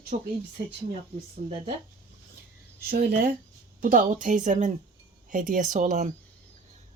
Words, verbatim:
Çok iyi bir seçim yapmışsın dedi. Şöyle, bu da o teyzemin hediyesi olan